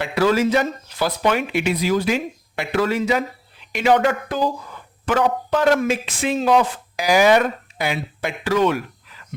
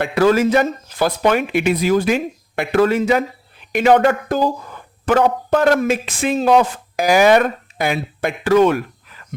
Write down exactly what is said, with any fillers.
petrol engine. First point, it is used in petrol engine in order to proper mixing of air and petrol.